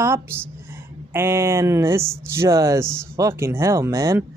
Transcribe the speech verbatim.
cops, and it's just fucking hell, man.